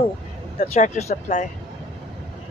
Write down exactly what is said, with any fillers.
The Tractor Supply.